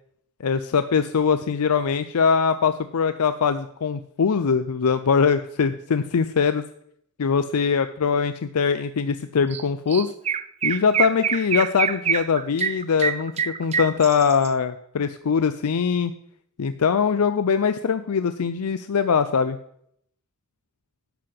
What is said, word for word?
essa pessoa, assim, geralmente já passou por aquela fase confusa, bora ser- sendo sinceros, que você eh, provavelmente inter- entende esse termo confuso, e já tá meio que, já sabe o que é da vida, não fica com tanta frescura, assim. Então é um jogo bem mais tranquilo, assim, de se levar, sabe?